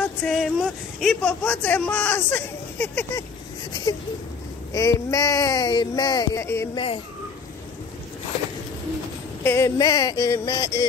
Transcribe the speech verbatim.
Hippopotamus. Amen, amen, amen. Amen, amen, amen.